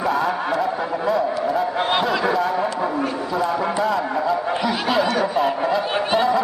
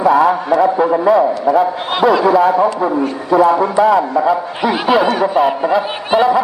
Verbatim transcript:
นะครับเจอกันแน่นะครับด้วยกีฬาท้องถิ่นกีฬาพื้นบ้านนะครับวิ่งเตี้ยวิ่งกระสอบนะครับ